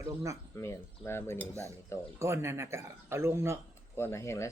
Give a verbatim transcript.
ลงเนาะแม่นมามื้อนี้บ้านนี้ต่ออีกก้อนนั้นน่ะก็เอาลงเนาะก้อนน่ะแห้งแล้ว